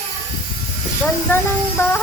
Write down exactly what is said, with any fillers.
Ganda ng bahay.